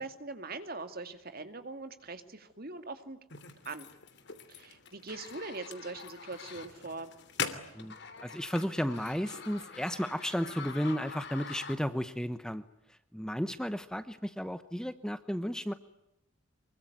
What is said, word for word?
besten gemeinsam auf solche Veränderungen und sprecht sie früh und offen an. Wie gehst du denn jetzt in solchen Situationen vor? Hm, also ich versuche ja meistens erstmal Abstand zu gewinnen, einfach damit ich später ruhig reden kann. Manchmal, da frage ich mich aber auch direkt nach den Wünschen